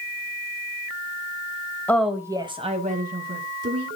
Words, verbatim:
Oh yes, I read it over three